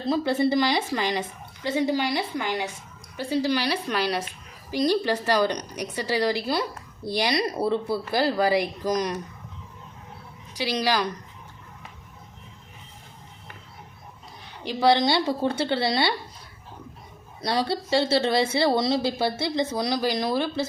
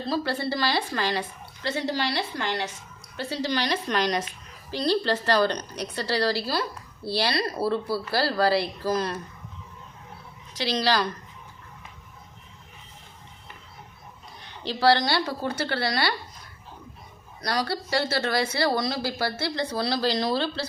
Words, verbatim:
Pleasant minus minus pleasant minus minus pleasant minus minus இங்கே plus தான் வரும். Extra இது வரைக்கும் n உறுப்புகள் வரைக்கும். சரிங்களா? இப்போ பாருங்கள், இப்போ கொடுத்துருக்கிறது என்ன, நமக்கு பெருக்குத்தொடர் வரிசையில் ஒன்று பை பத்து ப்ளஸ் ஒன்று பை நூறு ப்ளஸ்